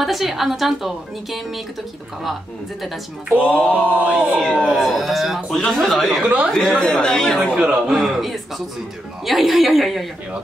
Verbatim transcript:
私あのちゃんとに軒目行く時とかは絶対出します。おお、いいね。出します。こじらせないよ。こじらせないよ。いいですか。嘘ついてるな。いやいやいやいやいや。